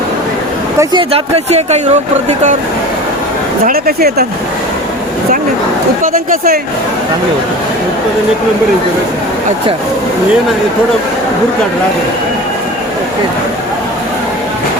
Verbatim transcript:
कशी आहे जात, कशी आहे, काही रोग प्रतिकार, झाडं कशी येतात? चांगले. उत्पादन कसं आहे? चांगले होतं उत्पादन, एक नंबर येतं. अच्छा, हे ना थोडं बुरकाट राहतं. ओके.